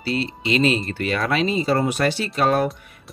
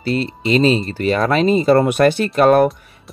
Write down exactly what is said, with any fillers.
seperti ini gitu ya. Karena ini kalau menurut saya sih kalau